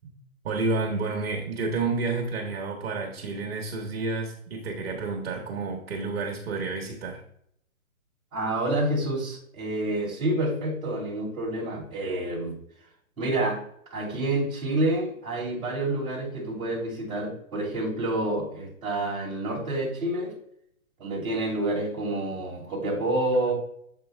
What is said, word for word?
Oliván, bueno, me- yo tengo un viaje planeado para Chile en esos días y te quería preguntar como qué lugares podría visitar. Ah, hola Jesús. Eh, sí, perfecto, ningún problema. Eh, mira, aquí en Chile hay varios lugares que tú puedes visitar. Por ejemplo, está en el norte de Chile, donde tienes lugares como Copiapó.